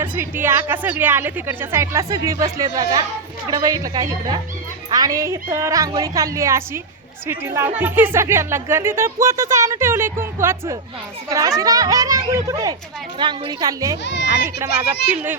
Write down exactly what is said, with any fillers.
स्वीटी आका सगळे आले तिकडच्या साईडला सगळी बसलेत बघा. इकडं बघितलं का इकडं. आणि इथं रांगोळी काढली अशी स्वीटी लावती सगळ्यांना गंध. इथं पोतच आणून ठेवलंय कुंकवाचं. अशी रांगोळी कुठे रांगोळी काढली आणि इकडं माझा पिल्लू